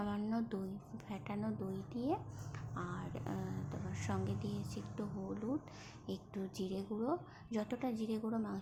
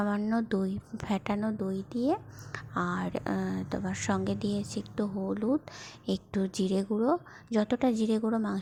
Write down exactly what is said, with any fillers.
সামান্য দই, ফ্যাটানো দই দিয়ে, আর তোমার সঙ্গে দিয়েছি একটু হলুদ, একটু জিরে গুঁড়ো, যতটা জিরে গুঁড়ো মাংস